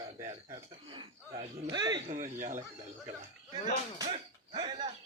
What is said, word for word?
Ada ada. Rajin. Nyala ke dalam kelas.